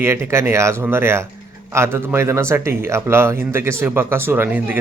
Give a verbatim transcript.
या ठिकाणी आज होणाऱ्या आदत मैदानासाठी आपला हिंद केसरी बकासूर आणि हिंद